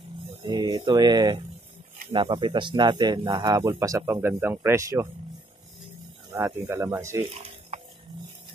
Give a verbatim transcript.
Eh, ito eh, napapitas natin, nahabol pa sa panggandang presyo ang ating kalamansi.